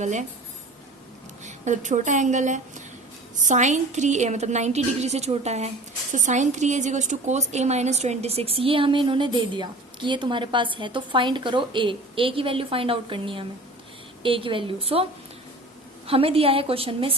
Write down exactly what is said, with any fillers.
है, मतलब छोटा एंगल है, साइन थ्री ए मतलब नाइन्टी डिग्री से छोटा है, so sine three A is equals to cos A minus twenty six, ये हमें इन्होंने दे दिया कि ये तुम्हारे पास है, तो फाइंड करो ए, ए की वैल्यू फाइंड आउट करनी है हमें, ए की वैल्यू। सो so, हमें दिया है क्वेश्चन में